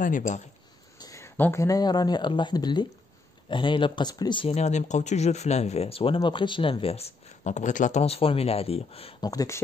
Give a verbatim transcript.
راني باغي. دونك هنايا راني نلاحظ بلي هنايا الا بقات بليس يعني غادي نبقاو توجور في لانفيرس، وانا ما بغيتش لانفيرس، دونك بغيت لا ترانسفورمي العاديه. دونك داكشي